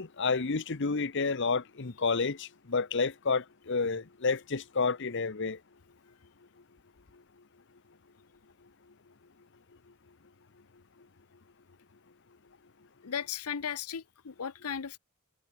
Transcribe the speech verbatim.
I used to do it a lot in college, but life got uh, life just got in a way. That's fantastic. What kind of